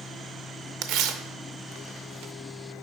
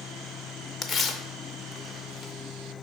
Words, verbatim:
(no speech)